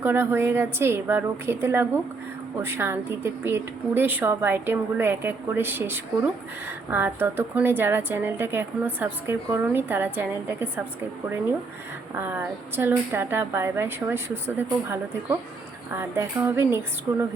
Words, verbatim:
করা হয়ে গেছে, এবার ও খেতে লাগুক, ও শান্তিতে পেট পুড়ে সব আইটেমগুলো এক এক করে শেষ করুক। আর ততক্ষণে যারা চ্যানেলটাকে এখনও সাবস্ক্রাইব করোনি তারা চ্যানেলটাকে সাবস্ক্রাইব করে নিও। আর চলো টাটা, বাই বাই, সবাই সুস্থ থেকো, ভালো থেকো, আর দেখা হবে নেক্সট কোনো